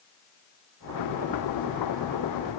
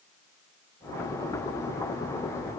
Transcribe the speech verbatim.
(no speech)